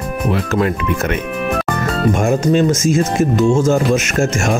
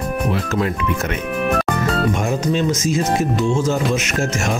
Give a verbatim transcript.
वह कमेंट भी करें। भारत में मसीहत के दो हज़ार वर्ष का इतिहास